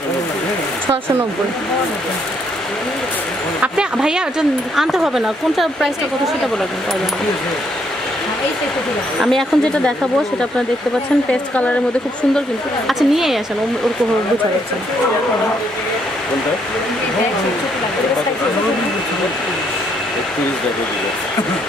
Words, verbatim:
ছশো নব্বই। আপনি ভাইয়া এটা আনতে হবে না, কোনটা প্রাইসটা কত সেটা বলে দেন তাহলে। আমি এখন যেটা দেখাবো সেটা আপনারা দেখতে পাচ্ছেন, পেস্ট কালারের মধ্যে খুব সুন্দর কিন্তু। আচ্ছা নিয়েই আসেন, ওরকম বুঝা যাচ্ছে।